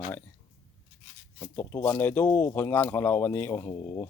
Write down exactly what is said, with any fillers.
ฝนตกทุกวันเลยดูผลงานของเราวันนี้โอ้โห